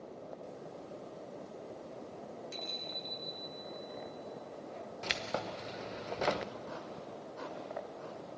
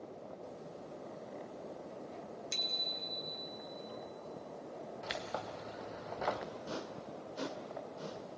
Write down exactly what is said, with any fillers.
(no speech)